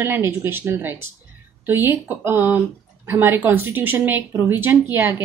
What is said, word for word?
And educational rights. तो ये आ, हमारे कॉन्स्टिट्यूशन में एक प्रोविजन किया गया